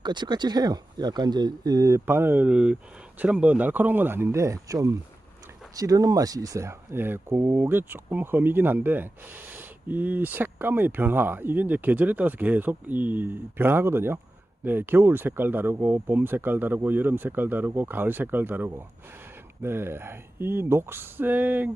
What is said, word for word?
까칠까칠해요. 약간 이제 이 바늘처럼 뭐 날카로운 건 아닌데 좀 찌르는 맛이 있어요. 예, 그게 조금 험이긴 한데 이 색감의 변화, 이게 이제 계절에 따라서 계속 이 변하거든요. 네, 겨울 색깔 다르고 봄 색깔 다르고 여름 색깔 다르고 가을 색깔 다르고, 네, 이 녹색